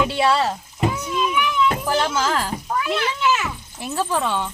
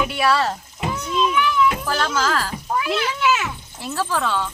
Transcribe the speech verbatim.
ரெடியா? போலாமா? எங்க போறோம்?